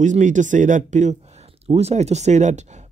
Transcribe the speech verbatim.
Who is me to say that? Who is I to say that